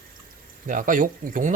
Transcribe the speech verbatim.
근데 아까 욕, 욕